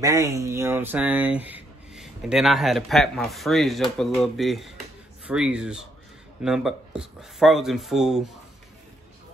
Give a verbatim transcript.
bang, you know what I'm saying? And then I had to pack my fridge up a little bit. Freezers. Nothing but frozen food.